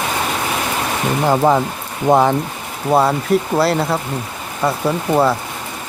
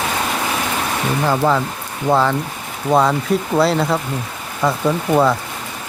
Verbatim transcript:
หน้าบ้านหวานหวานพริกไว้นะครับนี่ผักสวนครัว